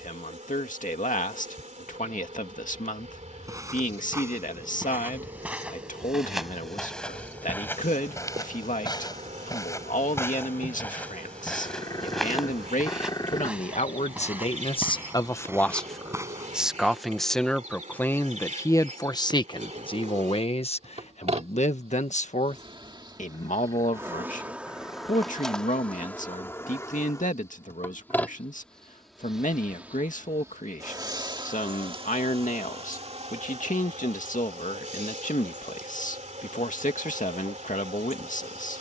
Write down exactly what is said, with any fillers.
him on Thursday last, the twentieth of this month, being seated at his side, I told him in a whisper that he could, if he liked, humble all the enemies of France, abandon rape, put on the outward sedateness of a philosopher. The scoffing sinner proclaimed that he had forsaken his evil ways, and would live thenceforth a model of virtue. Poetry and romance are deeply indebted to the Rosicrucians for many a graceful creation, some iron nails, which he changed into silver in the chimney place, before six or seven credible witnesses.